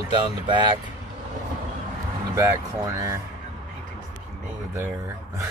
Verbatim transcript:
Down the back, in the back corner, over there.